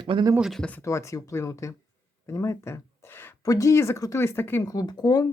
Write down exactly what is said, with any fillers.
Вони не можуть на ситуацію вплинути. Понімаєте? Події закрутились таким клубком.